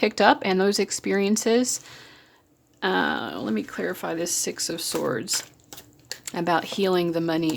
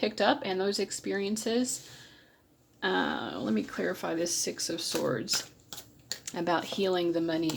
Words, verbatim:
picked up and those experiences. Uh, let me clarify this Six of Swords about healing the money